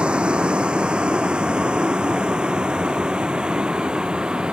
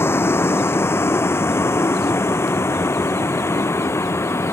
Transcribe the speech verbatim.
(no speech)